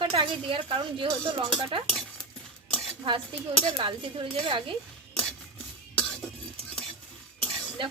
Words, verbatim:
লঙ্কাটা আগে দেওয়ার কারণ যেহেতু লঙ্কাটা ভাজতে গিয়ে ওটা লালচে ধরে যাবে আগে।